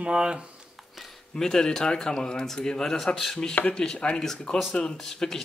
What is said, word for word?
mal mit der Detailkamera reinzugehen, weil das hat mich wirklich einiges gekostet und wirklich